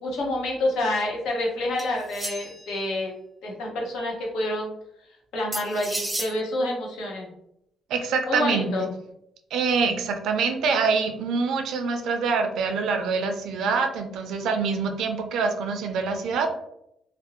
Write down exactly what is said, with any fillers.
muchos momentos, o sea, se refleja el arte de, de, de estas personas que pudieron plasmarlo allí, se ve sus emociones. Muy Exactamente. bonito. Eh, exactamente, hay muchas muestras de arte a lo largo de la ciudad, entonces al mismo tiempo que vas conociendo la ciudad,